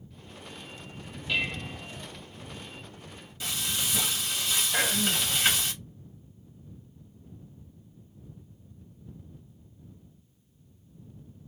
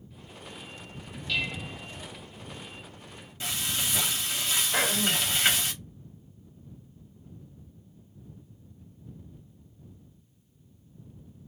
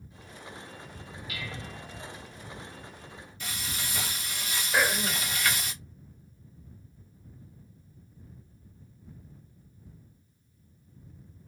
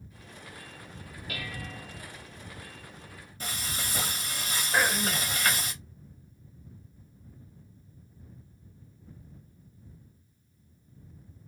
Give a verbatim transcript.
(no speech)